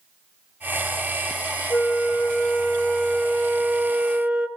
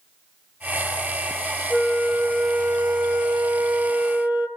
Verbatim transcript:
(no speech)